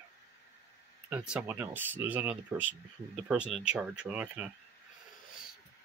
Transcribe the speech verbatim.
and someone else. There's another person, who, the person in charge. We're not gonna